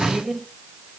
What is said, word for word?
even